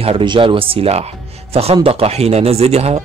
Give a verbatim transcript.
الرجال والسلاح، فخندق حين نزلها